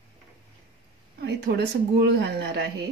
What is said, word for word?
आणि थोडंसं गूळ घालणार आहे.